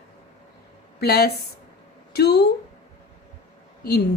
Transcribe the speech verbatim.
plus two into